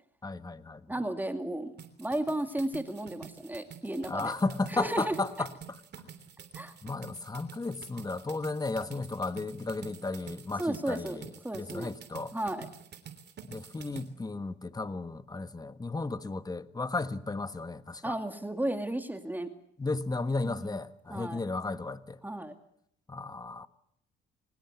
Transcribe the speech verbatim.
はいはいはい、なのでもう毎晩先生と飲んでましたね、家の中で。まあでもさんかげつ住んだら当然ね、休みの人が出かけていったり街行ったりですよね、きっと。はい。でフィリピンって多分あれですね、日本と違って若い人いっぱいいますよね、確か。あ、もうすごいエネルギッシュですね。ですね、みんないますね。平均年齢若いとか言って。はい。ああ。